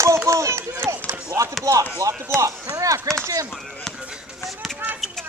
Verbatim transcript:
Boom, boom. Block to block, block to block. Turn around, Christian.